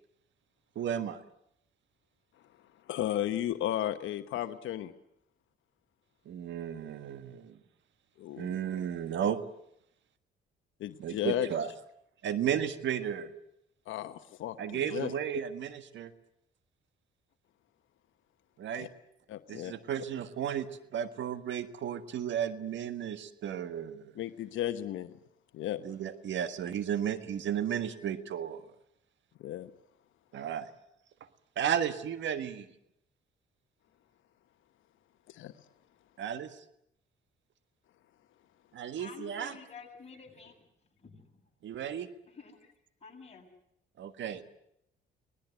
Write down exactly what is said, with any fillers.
Who am I? Uh, you are a power of attorney. Mm. Mm, no. The judge. Administrator. Oh, fuck. I gave it away, administer. Right? Yep, this yeah. is a person appointed by probate court to administer. Make the judgment. Yeah. Yeah, so he's a he's an administrator. Yeah. All right. Alice, you ready? Yeah. Alice? Alicia? I'm ready, guys. Muted me. You ready? I'm here. Okay.